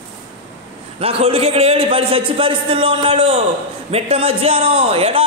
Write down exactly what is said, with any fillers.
నా కొడుకు ఇక్కడ ఏడి పరి సచ్చి పరిస్థితుల్లో ఉన్నాడు. మిట్ట మధ్యాహ్నం ఎడా